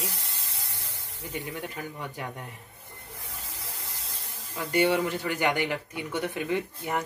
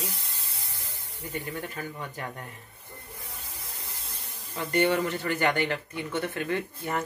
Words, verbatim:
दिल्ली में तो ठंड बहुत ज़्यादा है और देवर मुझे थोड़ी ज़्यादा ही लगती है, इनको तो फिर भी यहाँ